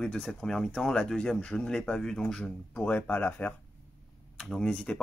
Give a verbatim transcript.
de cette première mi-temps. La deuxième, je ne l'ai pas vue, donc je ne pourrais pas la faire. Donc n'hésitez pas.